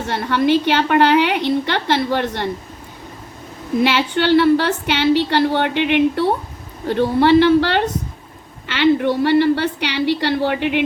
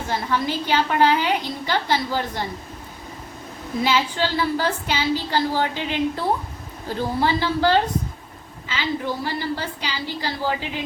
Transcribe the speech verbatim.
हमने क्या पढ़ा है, इनका conversion. Natural numbers can be converted into Roman numbers and Roman numbers can be converted